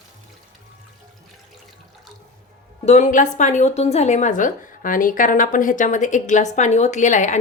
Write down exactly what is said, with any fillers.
दोन ग्लास पाणी ओतून झाले माझं, आणि कारण आपण ह्याच्यामध्ये एक ग्लास पाणी ओतलेलं आहे.